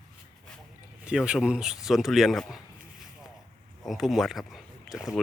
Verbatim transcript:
เที่ยวชมสวนทุเรียนครับของผู้หมวดครับจันทบุรี